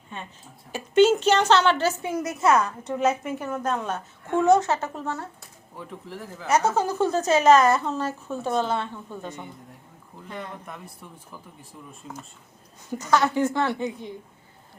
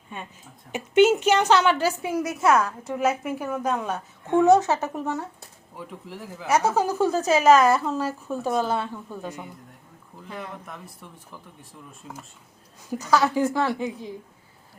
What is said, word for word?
হ্যাঁ পিঙ্ক কি আনছো আমার ড্রেস পিঙ্ক দেখা একটু লাইট পিঙ্কের মধ্যে আনলা খুলো শার্টটা খুলবা না ওইটা খুলে দেন এবার এতক্ষণ খুলতে চাইলা এখন না খুলতে পারলাম এখন খুলতেছ না খুললে আবার তাবিজ তবিজ কত কিছু রশি মশি তাবিজ মানে কি